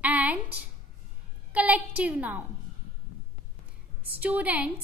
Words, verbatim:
and collective noun. Students,